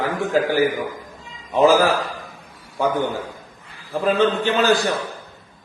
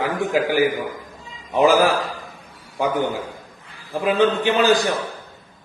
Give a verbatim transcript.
அன்பு கட்டளையிடுறோம், அவ்வளவுதான், பார்த்துக்கோங்க. அப்புறம் இன்னொரு முக்கியமான விஷயம்,